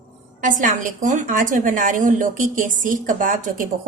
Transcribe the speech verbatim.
अस्सलाम वालेकुम। आज मैं बना रही हूँ लौकी के सीख कबाब, जो कि बहुत